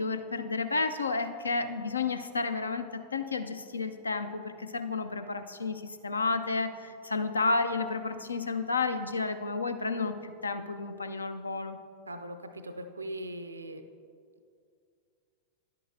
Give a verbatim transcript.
dover perdere peso è che bisogna stare veramente attenti a gestire il tempo, perché servono preparazioni sistemate, salutari, e le preparazioni salutari, girale come vuoi, prendono più tempo di un panino al volo. Cavolo, ho capito, per cui